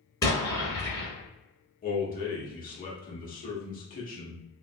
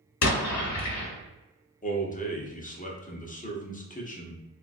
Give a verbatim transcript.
All day he slept in the servants' kitchen.